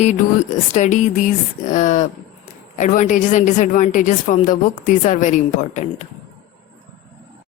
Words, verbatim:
We do study these uh, advantages and disadvantages from the book. These are very important.